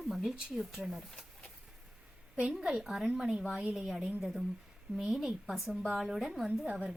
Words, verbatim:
மகிழ்ச்சியுற்றனர். பெண்கள் அரண்மனை வாயிலை அடைந்ததும் மேனை பசும்பாலுடன் வந்து அவர்கள்